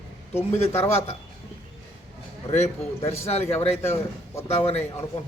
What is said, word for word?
తొమ్మిది తర్వాత రేపు దర్శనానికి ఎవరైతే వద్దామని అనుకుంటున్నారో